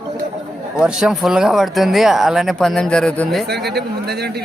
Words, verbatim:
వర్షం ఫుల్గా పడుతుంది, అలానే పందెం జరుగుతుంది.